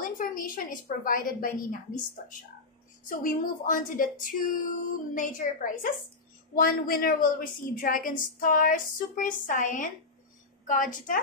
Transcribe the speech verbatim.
Information is provided by Nina Miss Tosha. So we move on to the two major prizes. One winner will receive Dragon Star Super Saiyan Gogeta